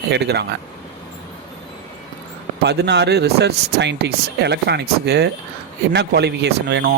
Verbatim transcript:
எடுக்கிறாங்க. பதினாறு research scientist எலக்ட்ரானிக்ஸுக்கு என்ன குவாலிஃபிகேஷன் வேணும்